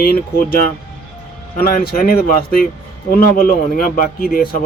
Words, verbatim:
main ਖੋਜਾਂ ਹੈ ਨਾ ਇਨਸਾਨੀਅਤ ਵਾਸਤੇ ਉਹਨਾਂ ਵੱਲੋਂ ਆਉਂਦੀਆਂ, ਬਾਕੀ ਦੇਸ਼